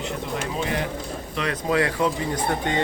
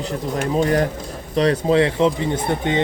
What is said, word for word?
Proszę tutaj moje, to jest moje hobby, niestety